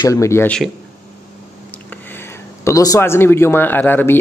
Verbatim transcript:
Social media છે। તો દોસ્તો આજની વિડીયોમાં આરઆરબી